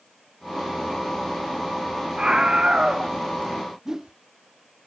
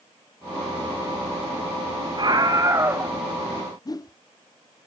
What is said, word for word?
(no speech)